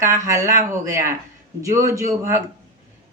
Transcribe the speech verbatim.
का हल्ला हो गया। जो जो भक्त